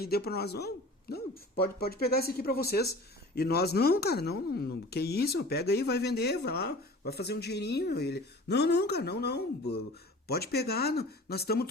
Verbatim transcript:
e deu pra nós, não, não pode, pode pegar esse aqui pra vocês. E nós, não, cara, não, não, que isso, pega aí, vai vender, vai lá, vai fazer um dinheirinho. Ele, não, não, cara, não, não, pode pegar, nós estamos